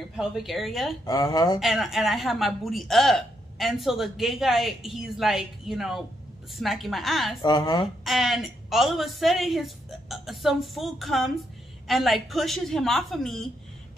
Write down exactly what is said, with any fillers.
your pelvic area. Uh-huh. And, and I have my booty up. And so the gay guy, he's like, you know, smacking my ass. Uh-huh. And all of a sudden, his uh, some fool comes and like pushes him off of me